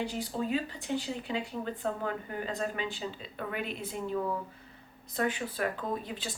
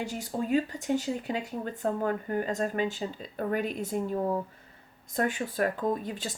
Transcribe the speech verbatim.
energies, or you potentially connecting with someone who, as I've mentioned, already is in your social circle. You've just